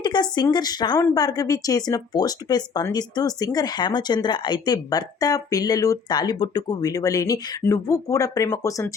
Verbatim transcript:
singer Shravan Bhargavi చేసిన post పై స్పందిస్తూ singer Hemachandra అయితే భర్త పిల్లలు తాలిబొట్టుకు విలువలేని నువ్వు కూడా ప్రేమ కోసం